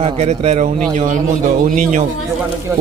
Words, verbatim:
a querer traer a un niño al mundo, un niño